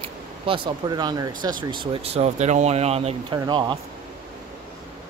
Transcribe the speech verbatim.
Plus, I'll put it on their accessory switch, so if they don't want it on, they can turn it off.